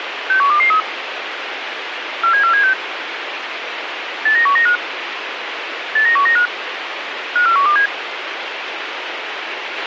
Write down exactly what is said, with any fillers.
(no speech)